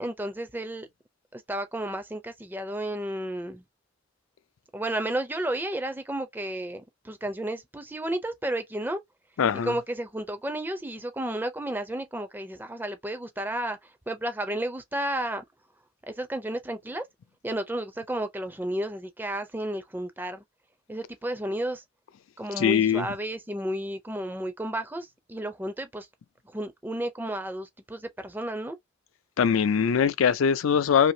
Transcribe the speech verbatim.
Entonces él estaba como más encasillado en, bueno, al menos yo lo oía y era así como que, pues canciones, pues sí bonitas, pero X, ¿no? Y Ajá. como que se juntó con ellos y hizo como una combinación y como que dices, ah, o sea, le puede gustar a, por ejemplo, a Jabrín le gusta esas canciones tranquilas y a nosotros nos gusta como que los sonidos así que hacen, el juntar ese tipo de sonidos como muy Sí, suaves y muy, como muy con bajos y lo junto y pues jun- une como a dos tipos de personas, ¿no? también el que hace eso suave